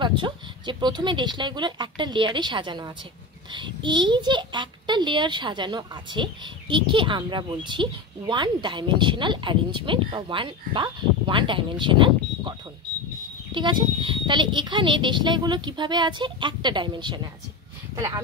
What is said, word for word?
পাচ্ছ যে প্রথমে দেশলাইগুলো একটা লেয়ারে সাজানো আছে। এই যে একটা লেয়ার সাজানো আছে একে আমরা বলছি ওয়ান ডাইমেনশনাল অ্যারেঞ্জমেন্ট বা ওয়ান বা ওয়ান ডাইমেনশনাল গঠন। ঠিক আছে, তাহলে এখানে দেশলাইগুলো কিভাবে আছে, একটা ডাইমেনশনে আছে। তাহলে